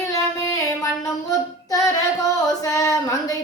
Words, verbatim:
மண்ணும் உத்தர கோச மங்கை